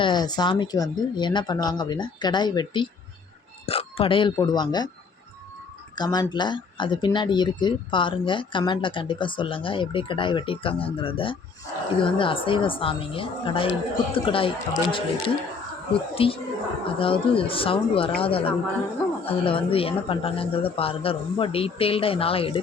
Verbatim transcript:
சாமிக்கு வந்து என்ன பண்ணுவாங்க அப்படின்னா கிடாய் வெட்டி படையல் போடுவாங்க. கமெண்டில் அது பின்னாடி இருக்குது பாருங்கள், கமெண்டில் கண்டிப்பாக சொல்லுங்கள் எப்படி கடாய் வெட்டியிருக்காங்கங்கிறத. இது வந்து அசைவ சாமிங்க. கடாய் குத்து கடாய் அப்படின்னு சொல்லிட்டு குத்தி, அதாவது சவுண்டு வராத அளவுக்கு அதில் வந்து என்ன பண்ணுறாங்கங்கிறத பாருங்கள். ரொம்ப டீட்டெயில்டாக என்னால் எடு